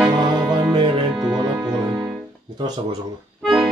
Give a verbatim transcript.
A vain meidän tuolla puolen. Niin tossa voisi olla.